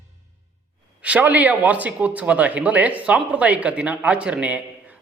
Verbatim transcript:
ಶಾಲೆಯ ವಾರ್ಷಿಕೋತ್ಸವದ ಹಿನ್ನೆಲೆ ಸಾಂಪ್ರದಾಯಿಕ ದಿನ ಆಚರಣೆ.